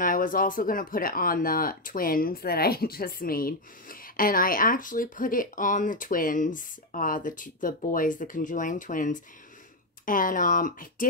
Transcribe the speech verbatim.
I was also going to put it on the twins that I just made. And I actually put it on the twins, uh, the, the boys, the conjoined twins. And um, I did